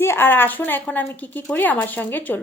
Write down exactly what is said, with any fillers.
আর আসুন এখন আমি কি কি করি আমার সঙ্গে চলুন।